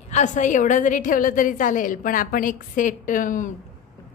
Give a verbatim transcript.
असं एवढं जरी ठेवलं तरी चालेल, पण आपण एक सेट